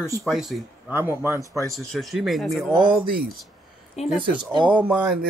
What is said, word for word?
Spicy. I want mine spicy, so she made That's me all these. And this is all mine.